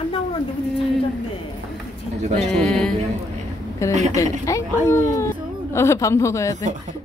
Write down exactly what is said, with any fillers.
안 나오는데 근데 잘 잡네. 이제 다시 네. 그러니까 아이고 어, 밥 먹어야 돼.